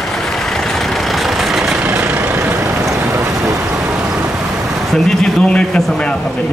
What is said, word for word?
संदीप जी दो मिनट का समय आपका मिले।